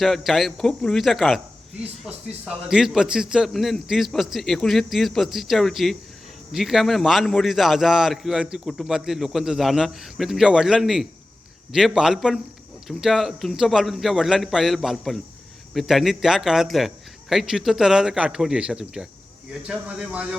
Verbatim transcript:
चाळी खूप पूर्वीचा काळ तीस पस्तीस साल तीस पस्तीसचं म्हणजे तीस पस्तीस एकोणीसशे तीस पस्तीसच्या वेळची जी काय म्हणजे मानमोडीचा आजार किंवा ती कुटुंबातली लोकांचं जाणं म्हणजे तुमच्या वडिलांनी जे बालपण तुमच्या तुमचं बालपण तुमच्या वडिलांनी पाहिलेलं बालपण म्हणजे त्यांनी त्या काळातल्या काही चित्तथरारक आठवणी अशा तुमच्या याच्यामध्ये माझ्या